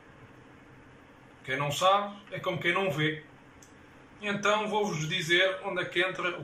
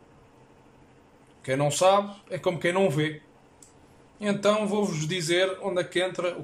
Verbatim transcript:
Quem não sabe é como quem não vê. Então vou-vos dizer onde é que entra o